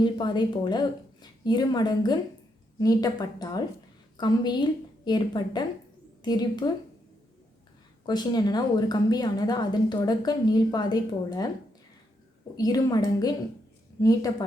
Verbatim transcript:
நீள்பாதை போல இரு மடங்கு நீட்டப்பட்டால் கம்பியில் ஏற்பட்ட திரிப்பு. கொஷின் என்னென்னா, ஒரு கம்பியானது அதன் தொடக்க நீள்பாதை போல இரு மடங்கு நீட்டப்பட்ட